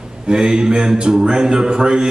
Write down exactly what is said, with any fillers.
Amen. To render praise.